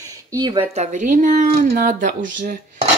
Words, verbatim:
И в это время надо уже